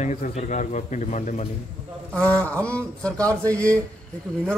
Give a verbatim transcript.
Sir सरकार को अपनी डिमांडें मानी। हम सरकार से ये एक विनर